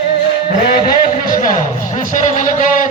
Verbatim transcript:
Radhe Krishna.